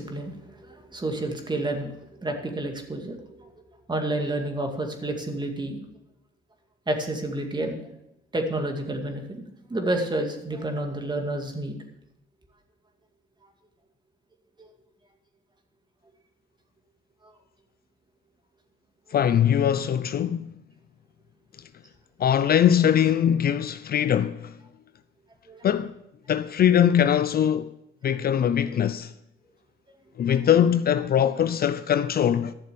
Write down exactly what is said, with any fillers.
discipline, social skill, and practical exposure. Online learning offers flexibility, accessibility, and technological benefit. The best choice depend on the learner's need. Fine, you are so true. Online studying gives freedom, but that freedom can also become a weakness. Without a proper self control,